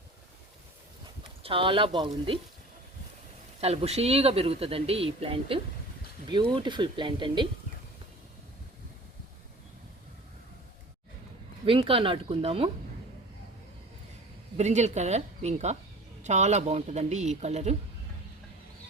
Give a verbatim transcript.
చాలా బాగుంది, చాలా బుషీగా పెరుగుతుందండి ఈ ప్లాంట్. బ్యూటిఫుల్ ప్లాంట్ అండి. వింకా నాటుకుందాము. బ్రింజల్ కలర్ వింకా చాలా బాగుంటుందండి ఈ కలరు.